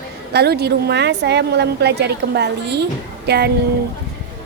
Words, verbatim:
Lalu di rumah saya mulai mempelajari kembali dan